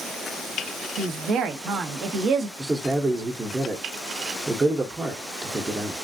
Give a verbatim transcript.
He's very kind. If he is... Just as badly as we can get it. We'll go to the park to pick it up.